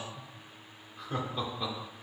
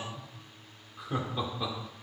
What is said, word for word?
(no speech)